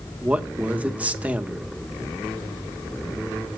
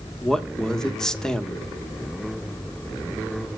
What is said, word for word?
What was its standard?